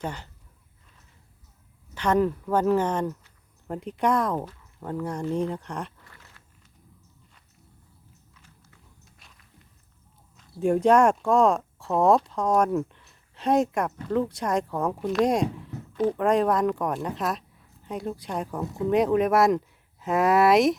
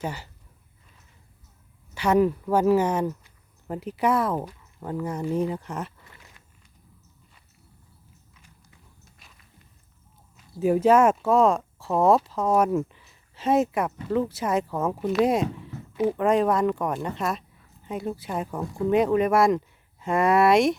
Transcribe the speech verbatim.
จ้ะทันวันงานวันที่เก้าวันงานนี้นะคะเดี๋ยวย่าก็ขอพรให้กับลูกชายของคุณแม่อุไรวันก่อนนะคะให้ลูกชายของคุณแม่อุไรวันหาย